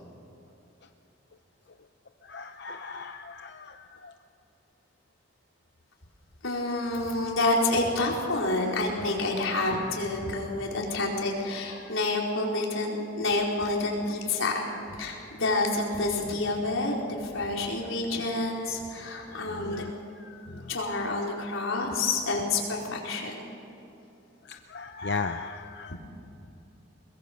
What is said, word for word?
Mm, that's a tough one. I think I'd have to go with authentic Neapolitan Neapolitan pizza. The simplicity of it, the fresh ingredients, um, the char on the cross, it's perfection. Yeah,